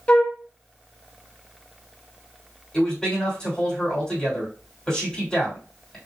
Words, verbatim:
It was big enough to hold her all together, but she peeped out,